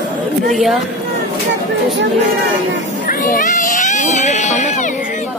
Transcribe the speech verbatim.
मिल गया, इसलिए खाना खाने